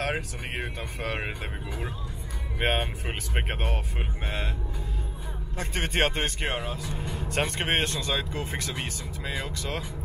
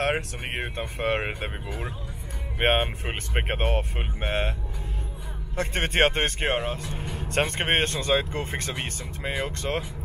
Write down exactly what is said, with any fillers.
här som ligger utanför där vi bor. Vi har en fullspäckad dag fullt med aktiviteter vi ska göra. Sen ska vi som sagt gå och fixa visum till mig också.